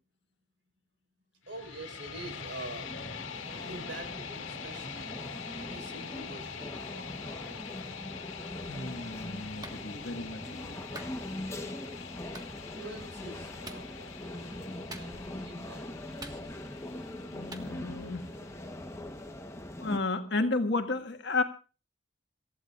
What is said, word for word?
Oh yes, it is. Um, in badminton, especially in the city, there's courts like very much the presence is Uh, and what uh,